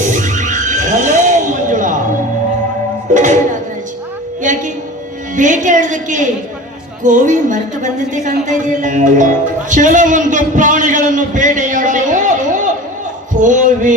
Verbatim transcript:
Hello Manjula. Nagaraj, ಯಾಕೆ ಬೇಟೆಯಾಡೋದಕ್ಕೆ ಗೋವಿ ಮರೆತು ಬಂದಂತೆ ಕಾಣ್ತಾ ಇದೆಯಲ್ಲ? ಕೆಲವೊಂದು ಪ್ರಾಣಿಗಳನ್ನು ಬೇಟೆಯಾಡಲು ಕೋವಿ